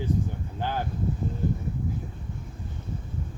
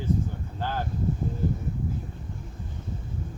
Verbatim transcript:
Zaten abi.